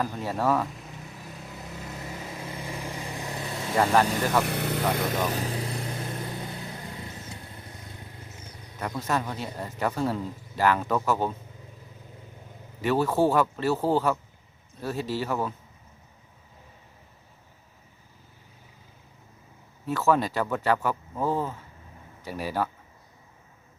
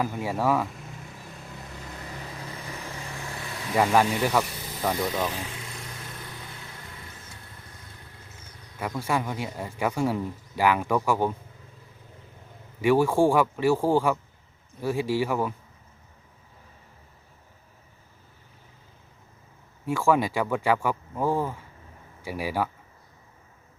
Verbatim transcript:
คนเดียวเนาะยานรันอยู่ด้วยครับตอนโดดออกจับเพิ่งสั้นคนเดียวจับเพิ่งนั่นด่างตบครับผมเลี้ยวคู่ครับเลี้ยวคู่ครับเลี้ยวเฮ็ดดีครับผมมีค้อนเนี่ยจับบดจับครับโอ้จังเลยเนาะ